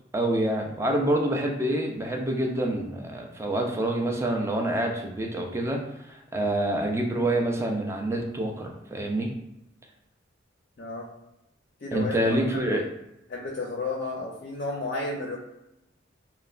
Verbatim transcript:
أوي يعني. وعارف برضو بحب إيه؟ بحب جدا آه، في أوقات فراغي مثلا لو أنا قاعد في البيت أو كده، آه، أجيب رواية مثلا من على النت وأقرأ، فاهمني؟ في أنت روايات ليك في. مثلا بتحب تقراها، او في نوع معين من الروايات